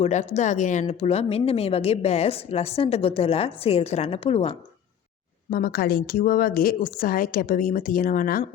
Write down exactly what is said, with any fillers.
ගොඩක් දාගෙන යන්න පුළුවන්. මෙන්න මේ වගේ බෑග්ස් ලස්සනට ගොතලා සේල් කරන්න පුළුවන්. මම කලින් කිව්වා වගේ උත්සාහය කැපවීම තියෙනවා නම්